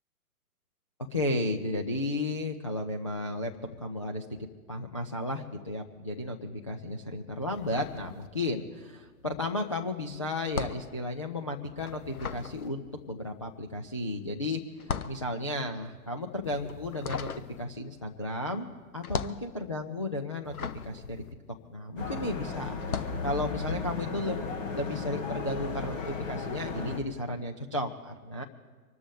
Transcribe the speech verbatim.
Oke, jadi kalau memang laptop kamu ada sedikit pa masalah gitu ya, jadi notifikasinya sering terlambat, nah mungkin pertama kamu bisa ya istilahnya mematikan notifikasi untuk beberapa aplikasi. Jadi misalnya kamu terganggu dengan notifikasi Instagram atau mungkin terganggu dengan notifikasi dari TikTok. Nah, mungkin nih bisa kalau misalnya kamu itu leb lebih sering terganggu karena notifikasinya, ini jadi saran yang cocok karena